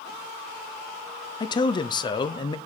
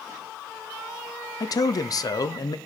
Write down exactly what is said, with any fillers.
I told him so, and